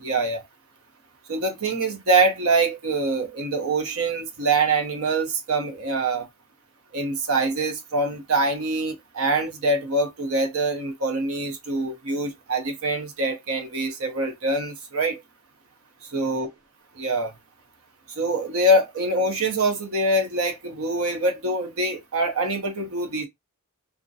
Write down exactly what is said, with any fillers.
Yeah, yeah. So the thing is that like uh, in the oceans, land animals come uh, in sizes from tiny ants that work together in colonies to huge elephants that can weigh several tons, right? So yeah. So there in oceans also there is like blue whale, but though they are unable to do this.